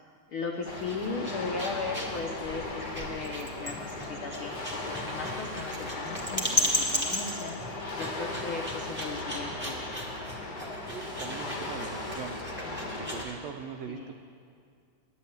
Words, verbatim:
Lo que sí debería de haber, pues, es esto de la clasificación, porque las demás personas que están en esta situación, yo creo que eso se reduciría un poco. También es una decisión, porque en Estados Unidos he visto